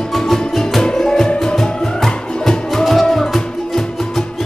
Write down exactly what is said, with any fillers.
(no speech)